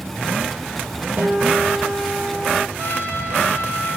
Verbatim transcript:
(no speech)